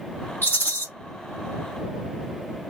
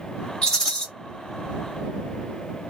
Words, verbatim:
(no speech)